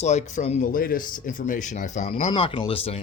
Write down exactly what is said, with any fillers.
like from the latest information I found, and I'm not going to list any